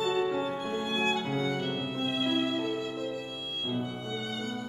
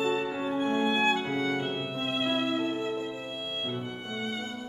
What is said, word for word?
(no speech)